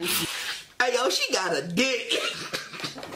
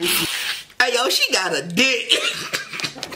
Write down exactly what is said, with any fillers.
Hey, yo, she got a dick.